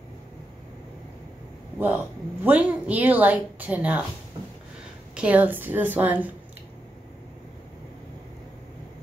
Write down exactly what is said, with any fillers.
Well, wouldn't you like to know? Okay, let's do this one.